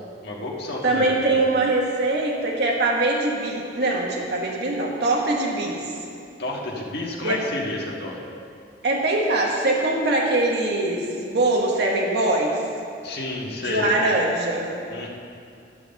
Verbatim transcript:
Uma boa opção. Também tem uma receita que é pavê de bis. Não, tipo, pavê de bis não, torta de bis. Torta de bis? Como é, é que seria essa torta? É bem fácil. Você compra aqueles bolos Seven Boys. Sim, sei. De laranja.